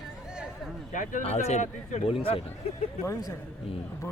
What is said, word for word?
all side bowling side bowling side